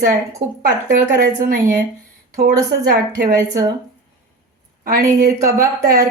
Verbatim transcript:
आहे, खूप पातळ करायचं नाहीये, थोडंसं जाड ठेवायचं. आणि हे कबाब तयार